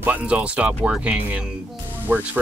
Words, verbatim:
buttons all stop working and works for